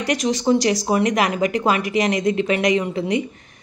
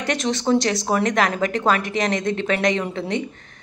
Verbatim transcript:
అయితే చూసుకొని చేసుకోండి, దాన్ని బట్టి క్వాంటిటీ అనేది డిపెండ్ అయ్యి ఉంటుంది.